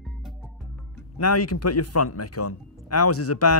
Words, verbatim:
Now you can put your front mic on. Ours is a band